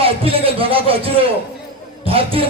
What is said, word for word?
अल्पी लगल भगा को अचरो धरती